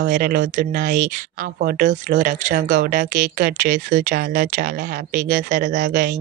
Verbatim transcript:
Viral అవుతున్నాయి. ఆ ఫొటోస్లో రక్ష గౌడ కేక్ కట్ చేస్తూ చాలా చాలా హ్యాపీగా సరదాగా